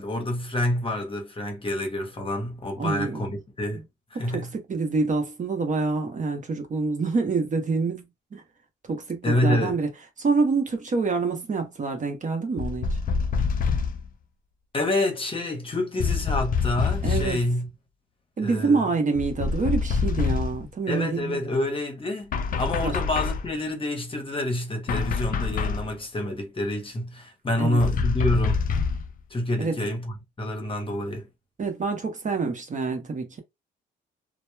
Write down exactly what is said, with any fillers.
Orada Frank vardı. Frank Gallagher falan. O baya Ay, komikti. çok toksik bir diziydi aslında da bayağı yani çocukluğumuzda izlediğimiz toksik Evet, dizilerden evet. biri. Sonra bunun Türkçe uyarlamasını yaptılar. Denk geldin mi ona hiç? Evet, şey Türk dizisi hatta şey Evet. e, Bizim Aile miydi adı? Böyle bir şeydi ya. Tam emin evet, değilim evet, de. öyleydi. Ama orada bazı şeyleri değiştirdiler işte televizyonda yayınlamak istemedikleri için. Ben onu Evet. biliyorum. Türkiye'deki Evet. yayın politikalarından dolayı. Evet ben çok sevmemiştim yani tabii ki.